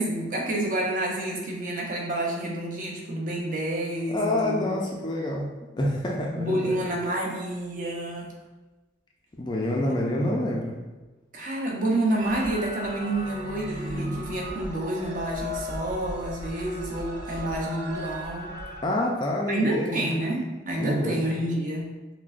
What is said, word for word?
Aqueles guardanazinhos que vinha naquela embalagem redondinha, tipo do Ben dez, Ah, nossa, que legal. bolinho Ana Maria. Boninho Ana Maria eu não lembro. Cara, bolinho Ana Maria, daquela menininha loirinha que vinha com dois na embalagem só, às vezes, ou a embalagem individual. Ah, tá, Ainda lembrei. tem, né? Ainda tem Lembrei. hoje em dia.